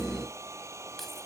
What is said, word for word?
(no speech)